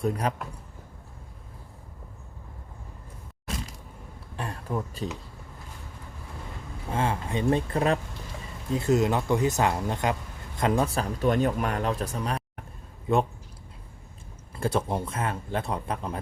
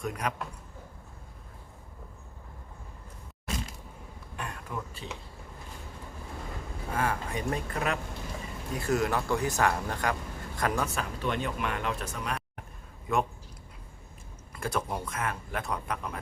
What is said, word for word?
คืนครับอ่าโทษทีอ่าเห็นไหมครับนี่คือน็อตตัวที่สามนะครับขันน็อตสามตัวนี้ออกมาเราจะสามารถยกกระจกมองข้างและถอดปลั๊กออกมา